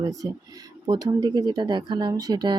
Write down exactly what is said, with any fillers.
হয়েছে। প্রথম দিকে যেটা দেখালাম সেটা